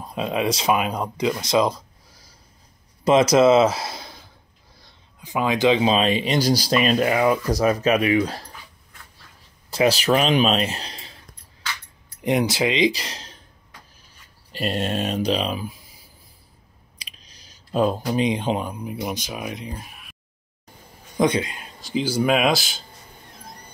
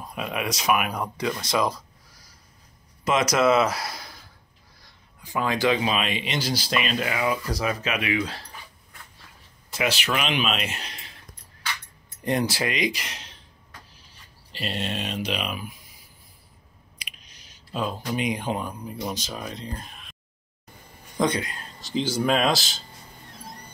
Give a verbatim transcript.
That is fine. I'll do it myself. But uh, I finally dug my engine stand out because I've got to test run my intake. And, um, oh, let me, hold on, let me go inside here. Okay, excuse the mess.